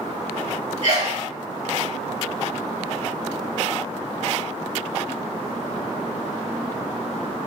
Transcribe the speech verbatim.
(no speech)